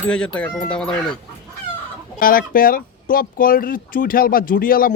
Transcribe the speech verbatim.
দুই হাজার টাকা, কোনো দামাদামি নেই। আর এক পেয়ার টপ কোয়ালিটির চুইঠাল বা জুডিয়ালা